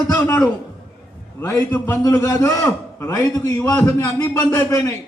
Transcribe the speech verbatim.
ఉన్నాడు రైతు బంధులు కాదు రైతుకు ఇవ్వాల్సిన అన్ని బంద్ అయిపోయినాయి.